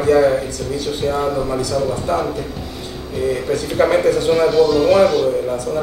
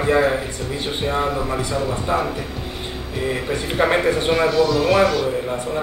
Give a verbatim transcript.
Ya el servicio se ha normalizado bastante, eh, específicamente esa zona del Pueblo Nuevo, de la zona